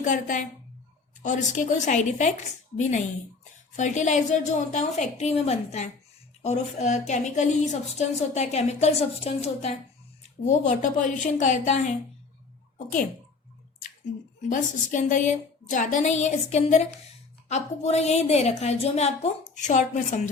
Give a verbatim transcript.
करता है और इसके कोई साइड इफेक्ट्स भी नहीं है। फर्टिलाइजर जो होता है वो फैक्ट्री में बनता है और वो केमिकली सब्सटेंस होता है, केमिकल सब्सटेंस होता है, वो वाटर पॉल्यूशन करता है। ओके, बस इसके अंदर ये ज़्यादा नहीं है, इसके अंदर आपको पूरा यही दे रखा है जो मैं आपको शॉर्ट में समझा।